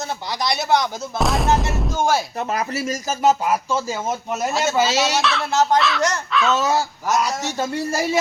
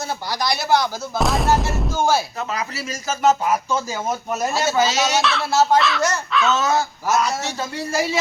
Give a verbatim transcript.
તને ભાગ આલે બા બધું બગાડ ના કરી તું હોય તો બાપની મિલકતમાં ભાગ તો દેવો જ પડે ને ભાઈ. તને ના પાડી છે તો આથી જમીન લઈ લે.